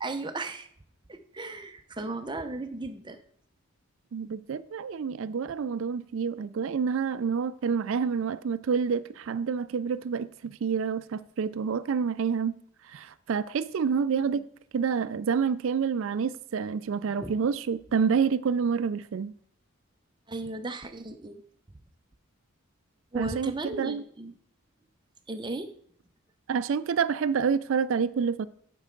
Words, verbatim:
ايوه. فالموضوع غريب جدا. وبالذات بقى يعني أجواء رمضان فيه، وأجواء إنها إن هو كان معاها من وقت ما اتولدت لحد ما كبرت وبقت سفيرة وسافرت وهو كان معاها. فتحسي إن هو بياخدك كده زمن كامل مع ناس انتي ما تعرفيهاش، وتنبهري كل مرة بالفيلم. ايوه ده حقيقي. عشان وكمان كده، الايه. عشان كده بحب أوي أتفرج عليه كل فترة.